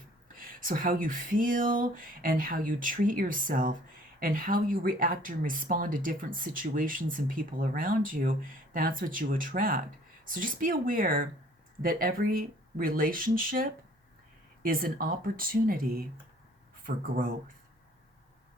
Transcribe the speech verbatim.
So how you feel and how you treat yourself and how you react and respond to different situations and people around you, that's what you attract. So just be aware that every relationship is an opportunity for growth.